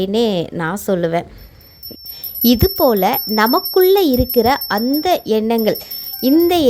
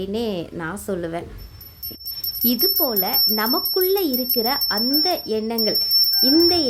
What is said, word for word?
இன்னே நான் சொல்லுவேன். இது போல் நமக்குள்ளே இருக்கிற அந்த எண்ணங்கள், இந்த